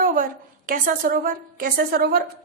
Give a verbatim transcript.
सरोवर, कैसा सरोवर, कैसे सरोवर,